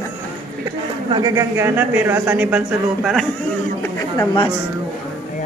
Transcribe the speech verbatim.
Magaganggana pero asan ni Bansulupa na mas.